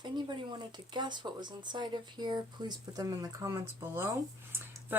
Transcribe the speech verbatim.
If anybody wanted to guess what was inside of here, please put them in the comments below.